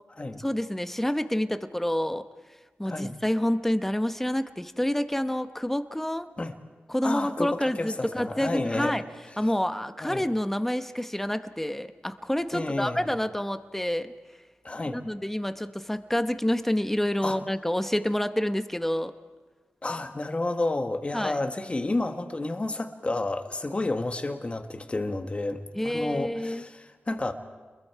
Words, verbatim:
はい。そうですね、調べてみたところ、もうはい。実際本当に誰も知らなくて、一人だけあの、久保くん、はい。子供のああ、久保頃からずっと建英さん。はい。活躍、はい。えあ、もうあー、彼のはい。名前しか知らなくて、あ、これちえょっとダメだなとえ、思って、はい。なので今ちょっとサッカー好きの人にいろいろなんかあ、教えてもらってるんですけど、あ、なるほど。いやー、はい。ぜひ、今、本当日本サッカー、すごい面白くなってきてるので、あの、へえ、なんか、